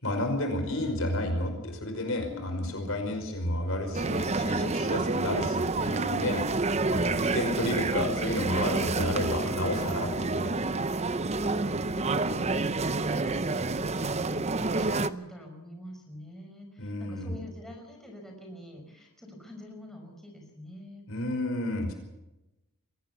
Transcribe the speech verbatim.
学んでもいいんじゃないのって、それでね、あの障害年収も上がるし、就職しやすくなるしっていうね、まあ、実験というか、そういうのもあるんじゃないかなおかなっていう。そうだら思いますね。うなんかそういうん。時代を経てるだけに、ちょっと感じるものは大きいですね。うーん。